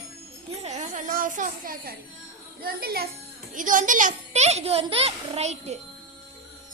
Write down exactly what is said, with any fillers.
இது வந்து லெஃப்ட், இது வந்து லெஃப்ட், இது வந்து ரைட்டு.